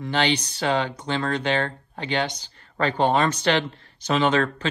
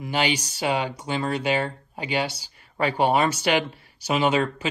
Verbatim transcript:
nice uh, glimmer there, I guess. Reichwell Armstead, so another